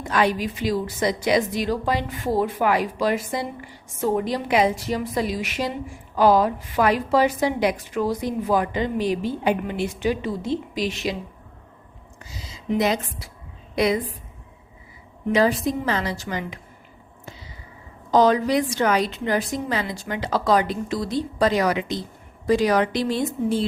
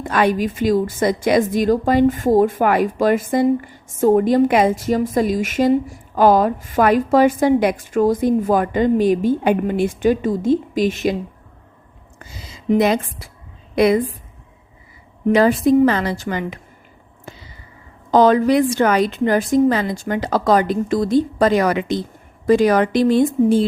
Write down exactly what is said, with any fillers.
I V fluid such as zero point four five percent sodium calcium solution or five percent dextrose in water may be administered to the patient. Next is nursing management. Always write nursing management according to the priority. Priority means need